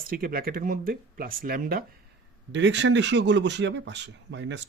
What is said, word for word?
থ্রিকে ব্র্যাকেটের মধ্যে plus lambda, direction রেশিওগুলো বসে যাবে পাশে, মাইনাস